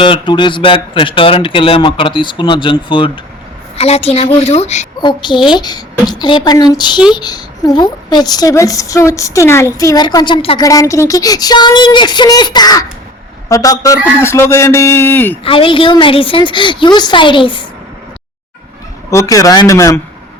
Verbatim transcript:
Two days back రెస్టారెంట్కి వెళ్ళాము, అక్కడ తీసుకున్న జంక్ ఫుడ్. అలా తినకూడదు. ఓకే, రేపటి నుంచి నువ్వు వెజిటేబుల్స్ ఫ్రూట్స్ తినాలి. ఫీవర్ కొంచెం తగ్గడానికి నీకు స్ట్రాంగ్ ఇంజెక్షన్ ఇస్తా. డాక్టర్ కొద్దిగా స్లోగా చేయండి. I will give medicines, use five days. Okay రాయండి మ్యామ్.